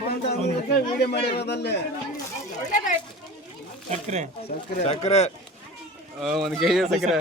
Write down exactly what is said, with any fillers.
ಸಕ್ಕರೆ ಸಕ್ಕರೆ ಒಂದು ಕೆಜಿ ಸಕ್ಕರೆ